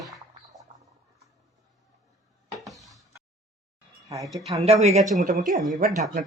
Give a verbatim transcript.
হ্যাঁ, এটা ঠান্ডা হয়ে গেছে মোটামুটি। আমি এবার ঢাকনা